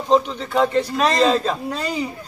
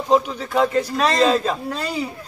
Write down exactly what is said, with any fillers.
Photo दिखा के नहीं है क्या? नहीं